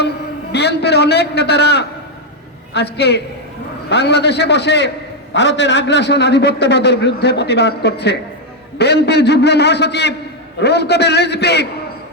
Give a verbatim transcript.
বিএনপির অনেক নেতারা আজকে বাংলাদেশে বসে ভারতের আগ্রাসন আধিপত্যবাদের বিরুদ্ধে প্রতিবাদ করছে। বিএনপির যুগ্ম মহাসচিব রুহুল কবির রিজভী